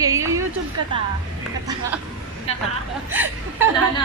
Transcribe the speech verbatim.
YouTube ka ta. Kata. Kata. Kata.